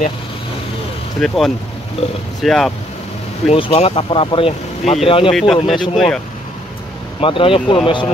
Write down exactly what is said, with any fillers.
ya. Slip on. Siap. Mulus banget apor-apornya. Materialnya full, mes semua. Ya? Materialnya full, mes semua.